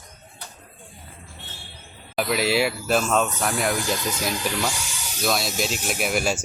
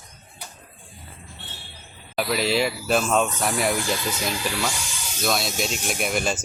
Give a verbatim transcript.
આપણે એકદમ હાવ સામે આવી જશે સેન્ટરમાં. જો અહીંયા બેરીક લગાવેલા છે.